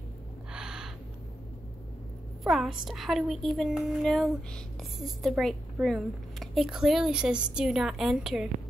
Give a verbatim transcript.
Frost, how do we even know this is the right room? It clearly says do not enter.